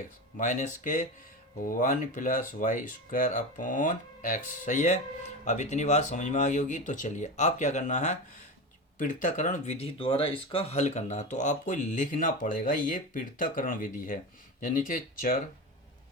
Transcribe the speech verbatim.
X minus के one plus Y square upon x. सही है, अब इतनी बात समझ में आ गई होगी। तो चलिए अब क्या करना है, पृथक्करण विधि द्वारा इसका हल करना है। तो आपको लिखना पड़ेगा, ये पृथक्करण विधि है। यानी कि चर